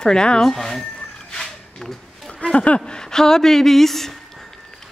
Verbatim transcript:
For now. Hi, babies.